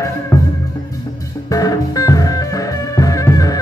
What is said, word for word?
(no speech)